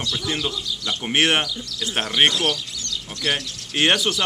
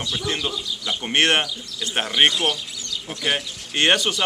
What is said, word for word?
compartiendo la comida, está rico, ¿ok? Y eso es